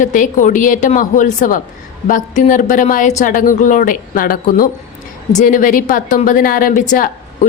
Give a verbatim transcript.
ത്തെ കൊടിയേറ്റ മഹോത്സവം ഭക്തിനിർഭരമായ ചടങ്ങുകളോടെ നടക്കുന്നു. ജനുവരി പത്തൊമ്പതിന് ആരംഭിച്ച